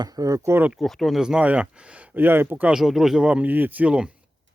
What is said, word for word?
Коротко, хто не знає, я і покажу, друзі, вам її цілу.